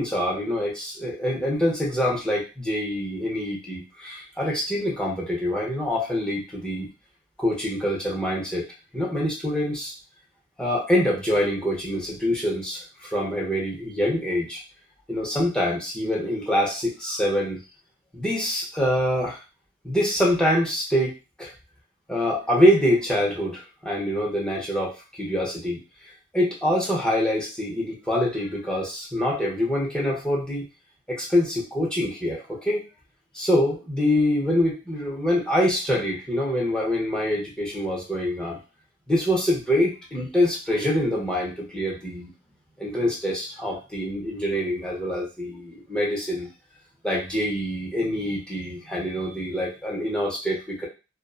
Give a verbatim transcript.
are, you know, ex- en- entrance exams like J E E, N E E T are extremely competitive and, you know, often lead to the coaching culture mindset. You know, many students uh, end up joining coaching institutions from a very young age. You know, sometimes even in class six, seven, these uh, this sometimes take uh, away their childhood and, you know, the nature of curiosity. It also highlights the inequality because not everyone can afford the expensive coaching here. Okay, so the when we when I studied, you know, when when my education was going on, this was a great intense pressure in the mind to clear the entrance test of the engineering as well as the medicine like J E E, N E E T, and, you know, the like and in our state we could